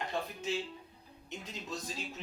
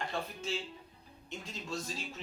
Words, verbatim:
akaba afite indirimbo ziri kuri